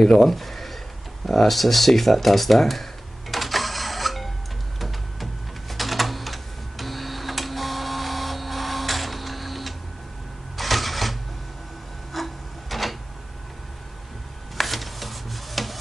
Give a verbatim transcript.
it on. Uh, so let's see if that does that.